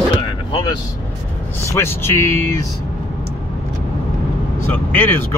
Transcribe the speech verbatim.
and hummus, Swiss cheese. So it is